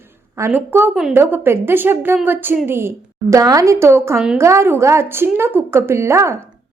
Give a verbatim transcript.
అనుకోకుండా ఒక పెద్ద శబ్దం వచ్చింది. దానితో కంగారుగా చిన్న కుక్క పిల్ల